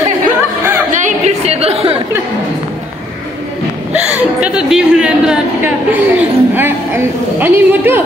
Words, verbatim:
Naik di situ. Kata di beneran kan. Ani motor.